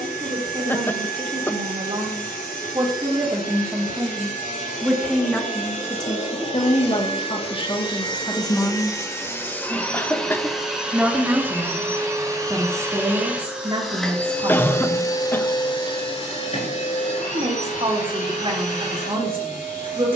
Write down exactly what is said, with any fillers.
withstand efficiently on the line, was delivered in campaign, would pay nothing to take the killing load off the shoulders of his Marines. Not a mountebank, but a stainless nothingness policy. Who makes policy the ground of his honesty will